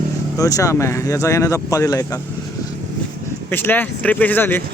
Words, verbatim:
तो श्याम आहे, याचा यानं धप्पा दिला एका. पिछल्या ट्रिप कशी झाली?